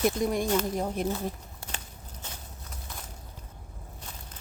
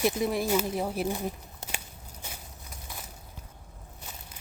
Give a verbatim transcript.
เห็ดหรือไม่อย่างเดียวเห็น